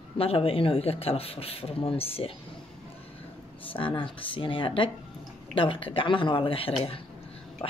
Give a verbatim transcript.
ma rabo inuu iga kala furfurmo mise saana qasiinaya dhag dhabarka gacmahana waa laga xirayaa